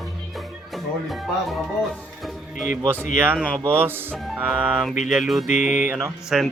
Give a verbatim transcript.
Solid pa mga boss. Si Boss Ian mga boss. Ang um, Villa Ludi ano, Center.